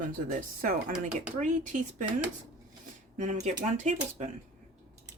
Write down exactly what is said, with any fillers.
of this. So I'm going to get three teaspoons, and then I'm going to get one tablespoon.